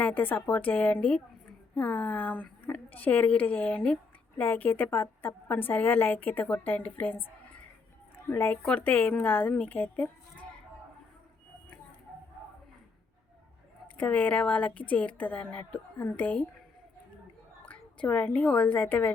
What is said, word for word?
అయితే సపోర్ట్ చేయండి, share Git చేయండి. లైక్ అయితే తప్పనిసరిగా లైక్ అయితే కొట్టండి ఫ్రెండ్స్. లైక్ కొడితే ఏం కాదు మీకైతే, ఇంకా వేరే వాళ్ళకి చేరుతుంది అన్నట్టు అంతే. చూడండి హోల్స్ అయితే